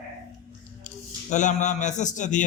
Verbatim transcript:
তাহলে আমরা মেসেজটা দিয়ে